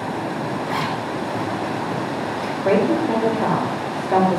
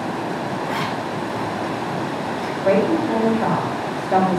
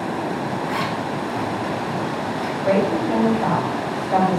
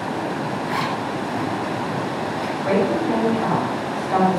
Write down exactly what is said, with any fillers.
Wait until the top. Stop.